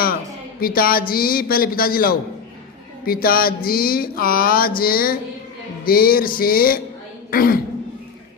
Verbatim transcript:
पिताजी, पहले पिताजी लाओ। पिताजी आज देर से